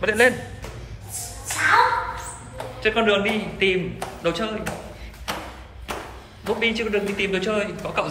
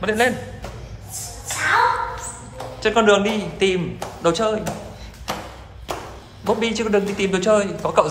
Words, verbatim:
Bật điện lên. Trên con đường đi tìm đồ chơi. Bobby trên con đường đi tìm đồ chơi có cậu